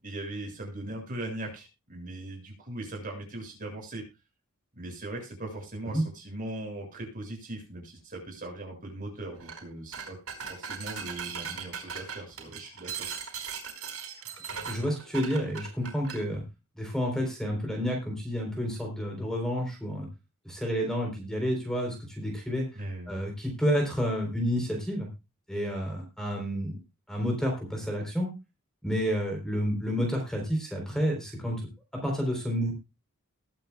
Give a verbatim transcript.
et il y avait ça me donnait un peu la niaque, mais du coup et ça me permettait aussi d'avancer. Mais c'est vrai que c'est pas forcément un Mmh. sentiment très positif, même si ça peut servir un peu de moteur, donc heu, c'est pas forcément le la meilleure chose à faire, c'est vrai, je suis d'accord. Je vois ce que tu veux dire et je comprends que des fois, en fait, c'est un peu la niaque, comme tu dis, un peu une sorte de, de revanche ou euh, de serrer les dents et puis d'y aller, tu vois, ce que tu décrivais, Mmh. euh, qui peut être euh, une initiative et euh, un, un moteur pour passer à l'action. Mais euh, le, le moteur créatif, c'est après, c'est quand, à partir de ce, mou-